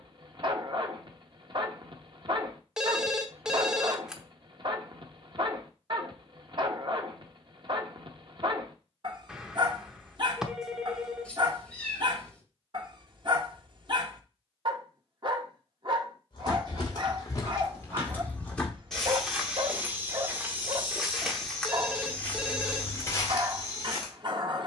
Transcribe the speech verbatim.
(no speech)